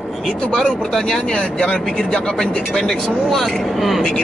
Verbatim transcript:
Itu baru pertanyaannya. Jangan pikir jangka pendek, pendek semua. Hmm. Pikir